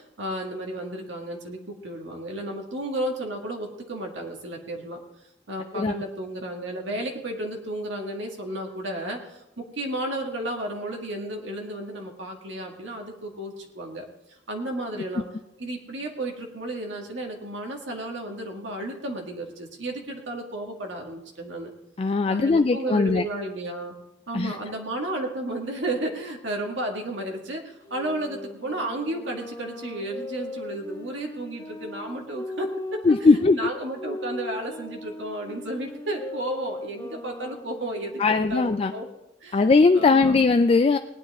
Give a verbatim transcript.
அ இந்த மாரி வந்திருக்காங்கன்னு சொல்லி கூப்பிட்டு விடுவாங்க. இல்ல நம்ம தூங்குறோம்ன்னு சொன்னா கூட ஒத்துக்க மாட்டாங்க சில பேர்லாம். அ அதுதான். பகல்ல தூங்குறாங்க, இல்ல வேலைக்கு போயிட்டு வந்து தூங்குறாங்கன்னே சொன்னா கூட, முக்கியமானவர்கள்லாம் வரும்பொழுது எந்து எழுந்து வந்து நம்ம பார்க்கலையா அப்படின்னா, அதுக்கு கோவிச்சுக்குவாங்க. அந்த மாதிரியெல்லாம். இது இப்படியே போயிட்டுருக்கும்பொழுது என்னாச்சுன்னா, எனக்கு மனசளவுல வந்து ரொம்ப அழுத்தம் அதிகரிச்சுருச்சு. எதுக்கு எடுத்தாலும் கோவப்பட ஆரம்பிச்சுட்டேன் நானு. ஆ அ என்ன அதுதான் கேட்க தூங்க வந்தேன். விடுவீங்களா இல்லையா? ஆமா. அந்த மன அழுத்தம் வந்து ரொம்ப அதிகமாயிருச்சு. அலுவலகத்துக்கு போனா அங்கேயும் கடிச்சு, கடிச்சு எரிச்சு, எரிச்சு விழுகுது. ஊரே தூங்கிட்டு இருக்கு. நான் மட்டும் உட்கா நாங்க மட்டும் உட்கார்ந்து வேலை செஞ்சுட்டு இருக்கோம் அப்படின்னு சொல்லிட்டு கோவம். எங்க பார்த்தாலும் கோவம். எதுக்கு அதுதான், எடுத்தாலும் அதான். கோவம். அதையும் ஆமா. தாண்டி வந்து